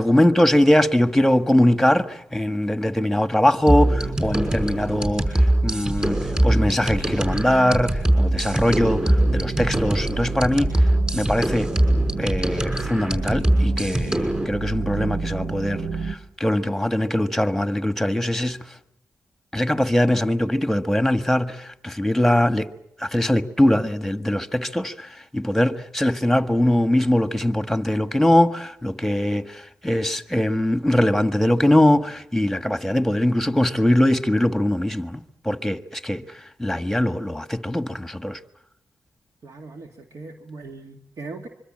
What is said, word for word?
argumentos e ideas que yo quiero comunicar en determinado trabajo o en determinado mmm, pues, mensaje que quiero mandar o desarrollo de los textos. Entonces, para mí me parece eh, fundamental y que creo que es un problema que se va a poder, que con el que vamos a tener que luchar o van a tener que luchar ellos, es, es esa capacidad de pensamiento crítico, de poder analizar, recibir la, le, hacer esa lectura de, de, de los textos y poder seleccionar por uno mismo lo que es importante de lo que no, lo que es eh, relevante de lo que no, y la capacidad de poder incluso construirlo y escribirlo por uno mismo, ¿no? Porque es que la I A lo, lo hace todo por nosotros. Claro, Alex, es que well, creo que